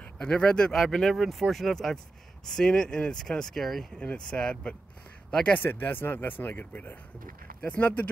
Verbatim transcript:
I've never had that. I've been never been fortunate enough. I've seen it, and it's kind of scary, and it's sad. But like I said, that's not that's not a good way to. That's not the